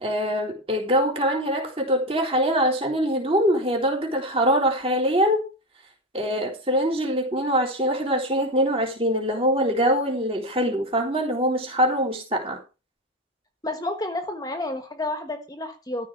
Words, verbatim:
آه، الجو كمان هناك في تركيا حاليا علشان الهدوم، هي درجة الحرارة حاليا آه، في رينج ال اتنين وعشرين واحد وعشرين اتنين وعشرين، اللي هو الجو ال- الحلو، فاهمة؟ اللي هو مش حر ومش ساقع. بس ممكن ناخد معانا يعني حاجة واحدة تقيلة احتياط.